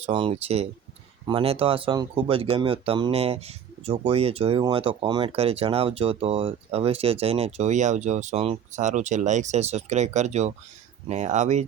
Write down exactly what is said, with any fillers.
Song છે. મને તો આ સોંગ ખૂબ જ ગમ્યું. તમને જો કોઈએ જોયું હોય તો કોમેન્ટ કરી જણાવજો. તો અવશ્ય જઈને જોઈ આવજો. સોંગ સારું છે. લાઈક શેર સબસ્ક્રાઈબ કરજો ને આવી